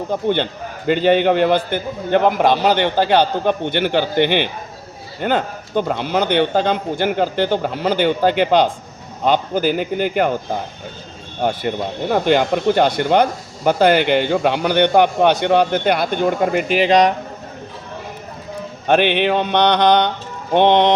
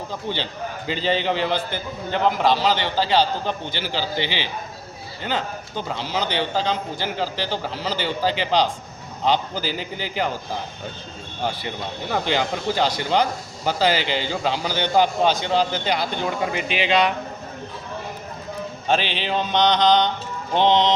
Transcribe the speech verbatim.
का पूजन बिड़ जाएगा व्यवस्थित। जब हम ब्राह्मण देवता के हाथों का पूजन करते हैं, है ना, तो ब्राह्मण देवता का हम पूजन करते हैं तो ब्राह्मण देवता के पास आपको देने के लिए क्या होता है? आशीर्वाद, है ना। तो यहाँ पर कुछ आशीर्वाद बताए गए। जो ब्राह्मण देवता आपको आशीर्वाद देते हैं, हाथ जोड़कर बैठिएगा। हरे ओम महा ओम